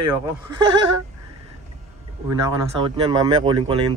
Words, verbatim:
Ayoko. Uwi na ako ng sahod niyan. Mamaya kuling ko lang yung